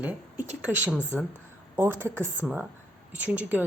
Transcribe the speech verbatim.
İki kaşımızın orta kısmı, üçüncü göz